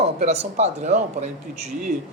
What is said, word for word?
uma operação padrão para impedir